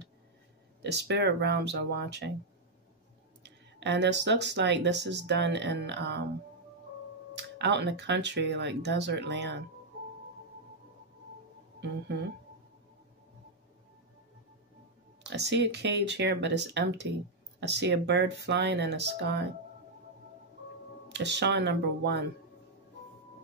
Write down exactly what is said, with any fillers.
The spirit realms are watching. And this looks like this is done in um, out in the country, like desert land. Mm-hmm. I see a cage here, but it's empty. I see a bird flying in the sky. It's showing number one.